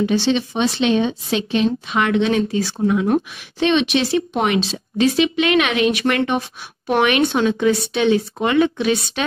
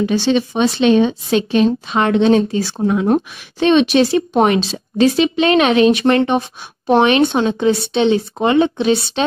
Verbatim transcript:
So ఇది first layer, second, థర్డ్గా నేను తీసుకున్నాను. సో ఇవి వచ్చేసి points. Discipline arrangement of points on a crystal is called crystal